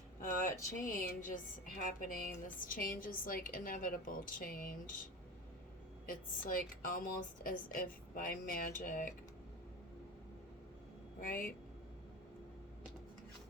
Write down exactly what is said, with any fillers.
Uh, change is happening. This change is like inevitable change. It's like almost as if by magic, right?